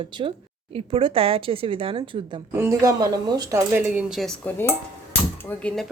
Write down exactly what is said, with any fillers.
చేసుకోవచ్చు. ఇప్పుడు తయారు చేసే విధానం చూద్దాం. ముందుగా మనము స్టవ్ వెలిగించేసుకొని ఒక గిన్నె